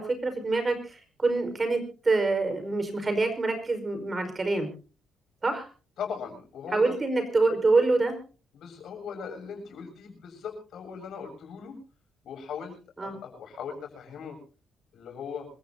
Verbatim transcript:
فكرة في دماغك كن كانت مش مخلّياك مركّز مع الكلام، صح؟ طبعًا، وهو حاولت ده إنك تقو تقول له ده؟ بالض هو ده اللي أنتِ قُلتيه بالضبط، هو اللي أنا قُلته له، وحاولت آه. أبقى وحاولت أفهّمه اللي هو